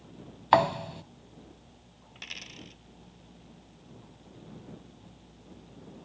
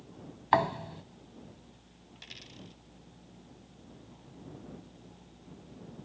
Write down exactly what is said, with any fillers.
(no speech)